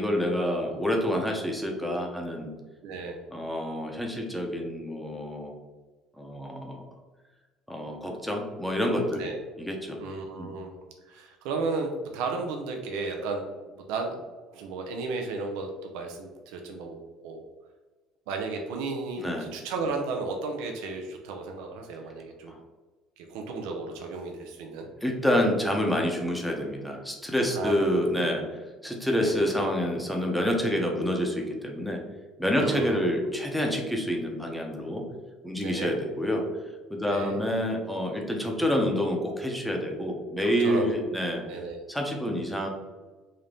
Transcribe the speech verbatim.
'이걸 내가 오랫동안 할 수 있을까?' 하는 네. 어 현실적인 뭐 어 어 걱정 뭐 이런 네. 것들이겠죠. 음. 음. 그러면은 뭐 다른 분들께 약간 뭐 난 좀 뭐 애니메이션 이런 것도 말씀드렸지만 뭐 뭐 만약에 본인이 이제 네. 추천을 한다면 어떤 게 제일 좋다고 생각을 하세요? 만약에 좀 이렇게 공통적으로 적용이 될 수 있는? 일단 잠을 많이 주무셔야 됩니다. 스트레스 아. 네. 스트레스 상황에서는 면역 체계가 무너질 수 있기 때문에 면역 음. 체계를 최대한 지킬 수 있는 방향으로 움직이셔야 네. 되고요. 네. 그다음에 어 일단 적절한 운동은 꼭 해 주셔야 되고 적절한 매일 운동. 네 네네. 삼십 분 이상